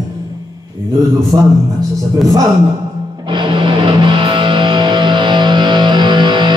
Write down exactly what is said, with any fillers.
Une autre femme, ça s'appelle Femme.